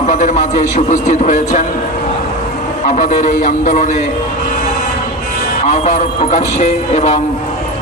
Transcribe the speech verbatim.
আপনাদের মাঝে উপস্থিত হয়েছেন। আপনাদের এই আন্দোলনে আবার প্রকাশ্যে এবং